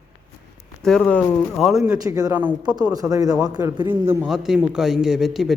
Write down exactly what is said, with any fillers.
தேர்தல் ஆளுங்கட்சிக்கு எதிரான முப்பத்தோரு சதவீத வாக்குகள் பிரிந்தும் அதிமுக இங்கே வெற்றி பெற்று